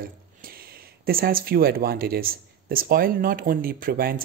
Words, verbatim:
This has few advantages. This oil not only prevents